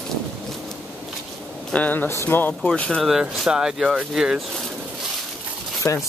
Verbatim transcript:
And a small portion of their side yard here is fenced